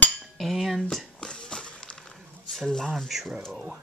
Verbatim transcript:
and cilantro.